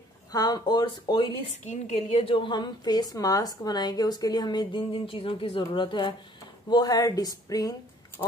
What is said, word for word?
हम और oily skin के लिए जो हम फेस मास्क बनाएंगे उसके लिए हमें जिन जिन चीज़ों की ज़रूरत है वो है डिस्प्रिन